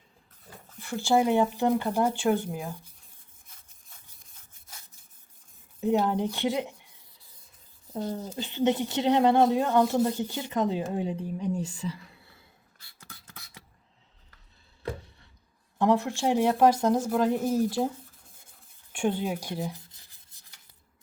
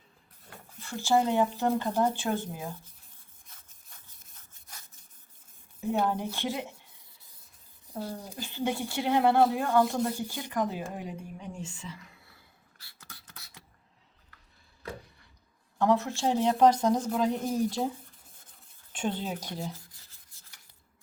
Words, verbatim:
Fırçayla yaptığım kadar çözmüyor. Yani kiri üstündeki kiri hemen alıyor, altındaki kir kalıyor, öyle diyeyim en iyisi. Ama fırçayla yaparsanız burayı iyice çözüyor kiri.